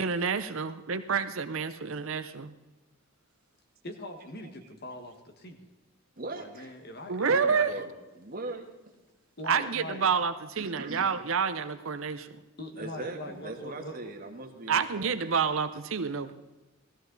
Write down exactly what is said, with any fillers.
International. They practice at Mansfield International. It's hard for me to get the ball off the tee. What? Like, man, if I really? What? I can get the ball off the tee now. Y'all, y'all ain't got no coordination. That's, like, like, That's what I said. I must be. I can get the ball off the tee with no